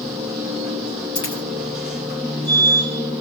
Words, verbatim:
(no speech)